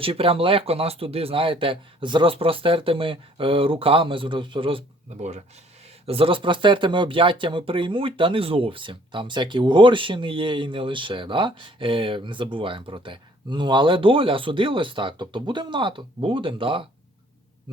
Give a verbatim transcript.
Чи прям легко нас туди, знаєте, з розпростертими е, руками, з, роз... Боже, з розпростертими об'яттями приймуть, та не зовсім. Там всякі Угорщини є і не лише, да? е, не забуваємо про те. Ну, але доля судилась так, тобто будемо в НАТО, будемо, да.